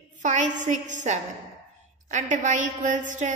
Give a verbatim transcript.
five, six, seven. అంటే y equals to